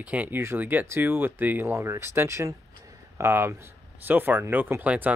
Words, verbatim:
you can't usually get to with the longer extension. Um, so far, no complaints on